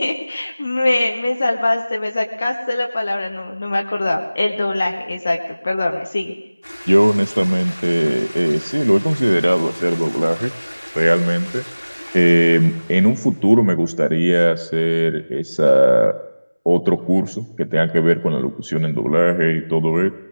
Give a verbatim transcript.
Me, me salvaste, me sacaste la palabra, no, no me acordaba. El doblaje, exacto, perdóname, sigue. Yo honestamente, eh, sí, lo he considerado hacer doblaje, realmente. Eh, en un futuro me gustaría hacer esa, otro curso que tenga que ver con la locución en doblaje y todo eso.